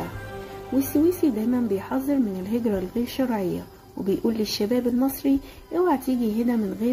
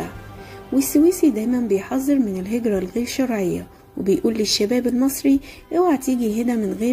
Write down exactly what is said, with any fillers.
والسويسي دايما بيحذر من الهجرة الغير شرعية، وبيقول للشباب المصري اوعى تيجي هنا من غير